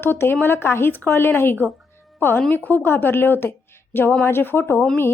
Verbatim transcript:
होते मला काहीच कळले नाही ग, पण मी खूप घाबरले होते जेव्हा माझे फोटो मी